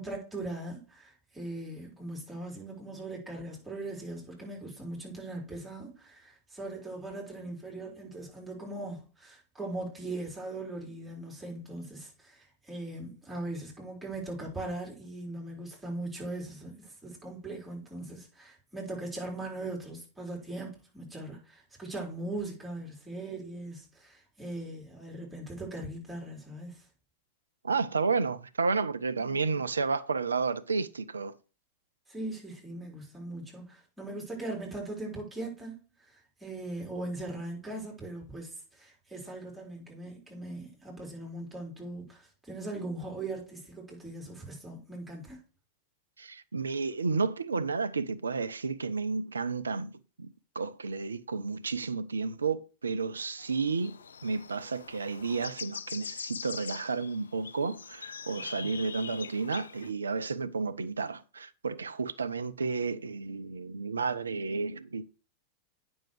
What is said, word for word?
contracturada, eh, como estaba haciendo como sobrecargas progresivas porque me gusta mucho entrenar pesado, sobre todo para tren inferior, entonces ando como, como tiesa, dolorida, no sé, entonces eh, a veces como que me toca parar y no me gusta mucho eso, es, es complejo, entonces me toca echar mano de otros pasatiempos, como echar, escuchar música, ver series, eh, de repente tocar guitarra, ¿sabes? Ah, está bueno, está bueno porque también, o sea, vas por el lado artístico. Sí, sí, sí, me gusta mucho. No me gusta quedarme tanto tiempo quieta eh, o encerrada en casa, pero pues es algo también que me, que me apasiona un montón. ¿Tú tienes algún hobby artístico que tú digas, uf, esto me encanta? Me, no tengo nada que te pueda decir que me encanta o que le dedico muchísimo tiempo, pero sí me pasa que hay días en los que necesito relajarme un poco o salir de tanta rutina y a veces me pongo a pintar, porque justamente eh, mi madre es